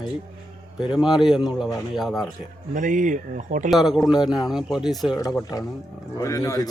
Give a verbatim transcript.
പെരുമാറി എന്നുള്ളതാണ് യാഥാർത്ഥ്യം. ഇന്നലെ ഈ ഹോട്ടലുകാരെ കൊണ്ട് തന്നെയാണ് പോലീസ് ഇടപെട്ടാണ്